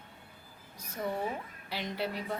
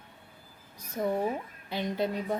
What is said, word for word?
So enter me